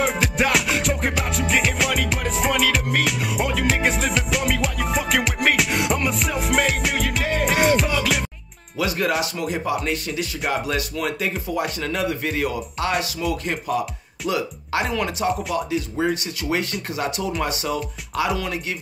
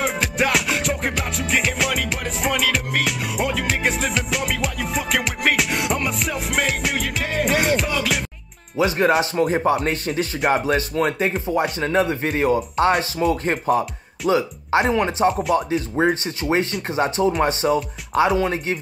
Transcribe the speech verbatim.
to die. Talking about you getting money, but it's funny to me. All you niggas living for me while you fucking with me. I'm a self-made millionaire. Thug living. What's good, I Smoke Hip Hop Nation? This your God Bless One. Thank you for watching another video of I Smoke Hip Hop. Look, I didn't want to talk about this weird situation because I told myself I don't want to give